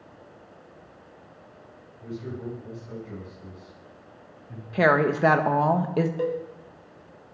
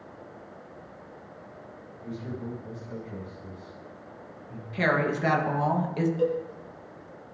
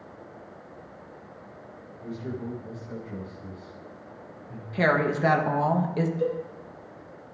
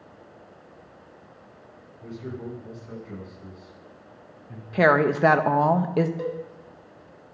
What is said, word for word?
Mister Holt must have justice. Harry, is that all? Is